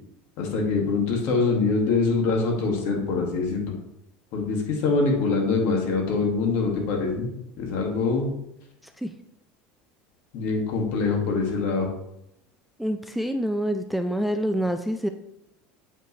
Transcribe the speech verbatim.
hasta que de pronto Estados Unidos dé su brazo a torcer, por así decirlo. Porque es que está manipulando demasiado a todo el mundo, ¿no te parece? Es algo Sí. bien complejo por ese lado. Mm, sí, no, el tema de los nazis es